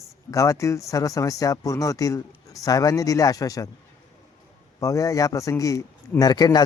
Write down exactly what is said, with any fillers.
गावातील सर्व समस्या पूर्ण होतील, साहेबांनी दिले आश्वासन. पाहूया या प्रसंगी नरखेड